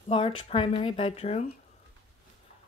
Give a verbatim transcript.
Large primary bedroom